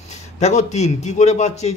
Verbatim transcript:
দেখো তিন কী করে পাচ্ছি,